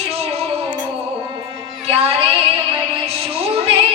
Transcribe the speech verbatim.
ક્યારે મળીશું